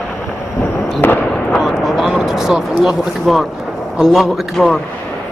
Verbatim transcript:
الله أكبر، الله لا تقصف، الله أكبر، الله أكبر.